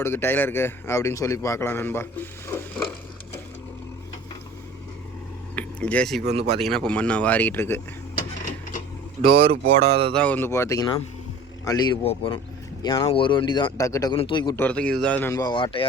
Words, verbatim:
அவருக்கு டைலருக்கு அப்படின்னு சொல்லி பார்க்கலாம் நண்பா. ஜேசிபி வந்து பார்த்திங்கன்னா இப்போ மண்ணை வாரிக்கிட்டு இருக்கு. டோரு போடாததான் வந்து பார்த்திங்கன்னா அள்ளிக்கிட்டு போக போகிறோம். ஏன்னா ஒரு வண்டி தான் டக்கு டக்குன்னு தூக்கி விட்டு வரதுக்கு இதுதான் நண்பா வாட்டையாக